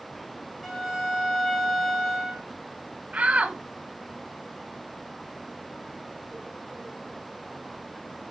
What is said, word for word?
Ow!